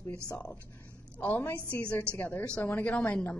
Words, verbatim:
we've solved. All my C's are together, so I want to get all my numbers